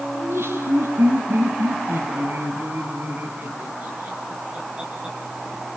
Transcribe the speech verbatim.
(no speech)